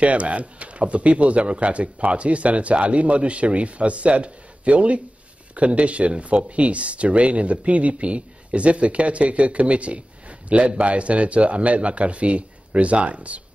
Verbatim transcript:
chairman of the People's Democratic Party, Senator Ali Madu Sharif, has said the only condition for peace to reign in the P D P is if the caretaker committee, led by Senator Ahmed Makarfi, resigns.